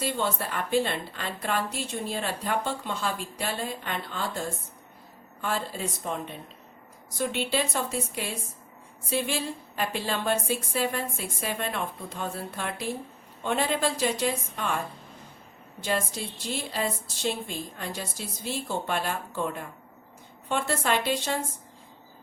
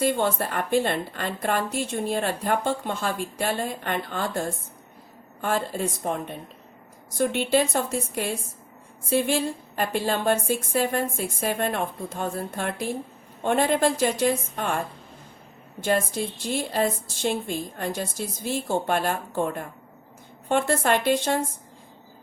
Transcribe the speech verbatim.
was the appellant and Kranti Junior Adhyapak Mahavidyalaya and others are respondent. So details of this case: Civil Appeal number six seven six seven of two thousand thirteen. Honorable judges are Justice G S Shinghvi and Justice V Gopala Gowda. For the citations,